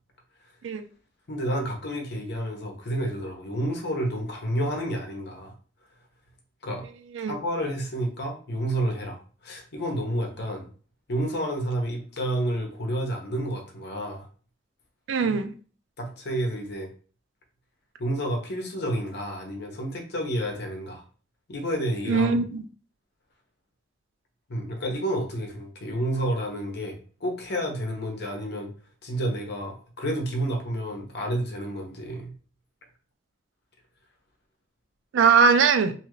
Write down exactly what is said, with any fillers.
음. 근데 나는 가끔 이렇게 얘기하면서 그 생각이 들더라고. 용서를 너무 강요하는 게 아닌가. 그러니까 음. 사과를 했으니까 용서를 해라. 이건 너무 약간 용서하는 사람의 입장을 고려하지 않는 것 같은 거야. 음. 딱 책에서 이제 용서가 필수적인가 아니면 선택적이어야 되는가 이거에 대해 얘기를 하거든. 음. 음, 약간 이건 어떻게 생각해? 용서라는 게 꼭 해야 되는 건지 아니면 진짜 내가 그래도 기분 나쁘면 안 해도 되는 건지. 나는